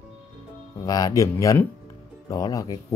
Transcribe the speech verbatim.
Và điểm nhấn đó là cái